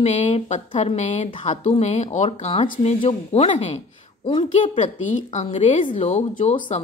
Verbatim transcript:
में, पत्थर में, धातु में और कांच में जो गुण हैं उनके प्रति अंग्रेज लोग जो